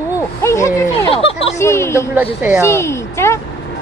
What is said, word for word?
오, 헤이 해주세요. 네, 산주부님도 불러주세요. 시작.